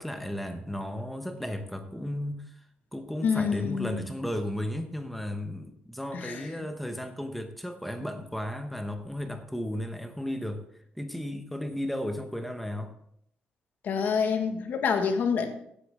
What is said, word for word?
lại là nó rất đẹp và cũng cũng cũng phải đến một lần ở trong đời của mình ấy, nhưng mà do cái ờ, thời gian công việc trước của em bận quá và nó cũng hơi đặc thù nên là em không đi được. Thế chị có định đi đâu ở trong cuối năm này không? Trời ơi em lúc đầu chị không định,